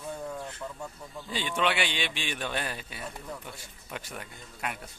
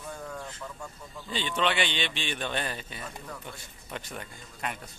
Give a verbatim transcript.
ಪರಮಾತ್ಮ ಇದ್ರೊಳಗೆ A B ಇದ್ದಾವೆ ಪಕ್ಷದಾಗ ಕಾಂಗ್ರೆಸ್